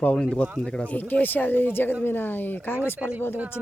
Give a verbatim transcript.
Problem ఎందుకు వస్తుంది ఇక్కడ? కేసీఆర్ జగన్ మీద కాంగ్రెస్ ప్రభుత్వం వచ్చింది